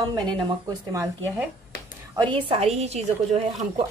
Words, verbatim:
मैंने नमक को इस्तेमाल किया है। और ये सारी ही चीज़ों को जो है हमको